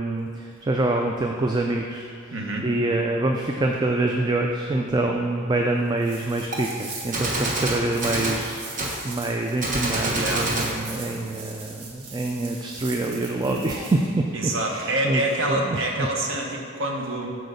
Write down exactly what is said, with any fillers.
já jogo há algum tempo com os amigos uhum. e uh, vamos ficando cada vez melhores, então vai dando mais, mais pica, então estamos cada vez mais, mais empenhados em, em, em destruir ali o lobby. Exato, é, é, aquela, é aquela cena tipo quando